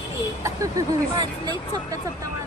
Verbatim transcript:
चपटा चपटा